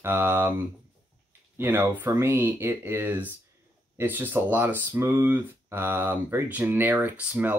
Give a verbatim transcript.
Um, you know, for me, it is, it's just a lot of smooth, um, very generic smell